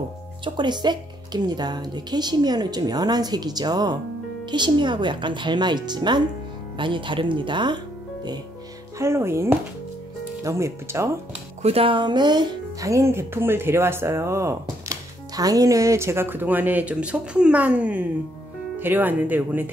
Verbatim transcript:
초콜릿색입니다. 이제 캐시미어는 좀 연한 색이죠. 캐시미어하고 약간 닮아 있지만 많이 다릅니다. 네, 할로윈 너무 예쁘죠? 그 다음에 장인 제품을 데려왔어요. 장인을 제가 그동안에 좀 소품만 데려왔는데 요거는